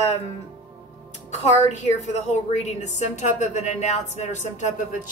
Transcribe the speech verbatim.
um, card here for the whole reading is some type of an announcement or some type of a